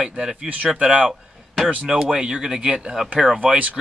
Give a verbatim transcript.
that if you strip that out, there's no way you're going to get a pair of vice grips